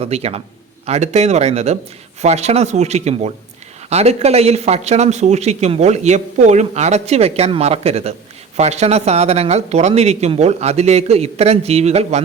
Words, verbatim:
ശ്രദ്ധിക്കണം. അടുത്തതെന്ന് പറയുന്നത് ഭക്ഷണം സൂക്ഷിക്കുമ്പോൾ. അടുക്കളയിൽ ഭക്ഷണം സൂക്ഷിക്കുമ്പോൾ എപ്പോഴും അടച്ചു വയ്ക്കാൻ മറക്കരുത്. ഭക്ഷണ സാധനങ്ങൾ തുറന്നിരിക്കുമ്പോൾ അതിലേക്ക് ഇത്തരം ജീവികൾ വന്ന്